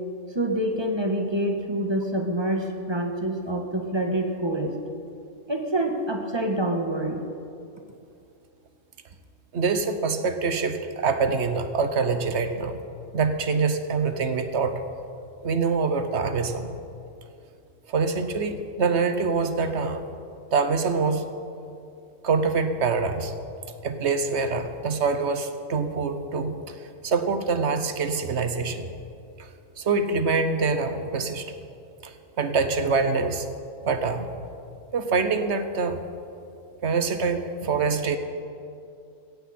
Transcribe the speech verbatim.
so they can navigate through the submerged branches of the flooded forest. It's an upside down world. There's a perspective shift happening in archaeology right now that changes everything we thought we know about the Amazon. For a century, the narrative was that uh, the Amazon was counterfeit paradise, a place where uh, the soil was too poor to support the large-scale civilization. So it remained there uh, persist, untouched wilderness. But uh, we're finding that the parasite forest